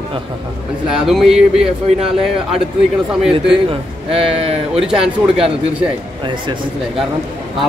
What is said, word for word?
മനസ്സിലായി. അതും ഈ ഫൈനാലെ അടുത്ത് നിൽക്കുന്ന സമയത്ത് ഒരു ചാൻസ് കൊടുക്കാറുണ്ട് തീർച്ചയായും മനസ്സിലായി. കാരണം